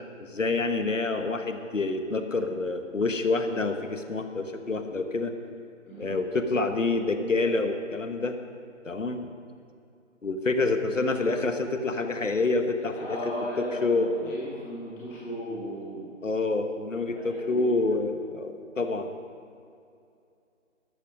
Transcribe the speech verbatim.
إزاي يعني يلاقي واحد يتنكر وش واحدة وفي جسم واحدة وشكل واحدة وكده، آه، وتطلع دي دجالة والكلام ده، تمام. والفكرة ذات نفسها إنها في الآخر عشان تطلع حاجة حقيقية وتطلع في الآخر في التوك شو. تلاقيهم في التوك شو اه برنامج التوك شو، آه، طبعا